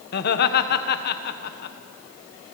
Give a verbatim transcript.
(no speech)